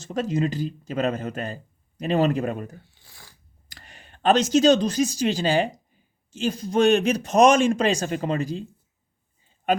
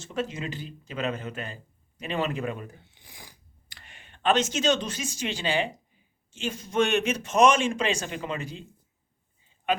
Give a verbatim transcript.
उस वक्त यूनिटरी के बराबर होता है, यानी वन के बराबर होता है। अब इसकी जो दूसरी सिचुएशन है, if with fall in price of A commodity,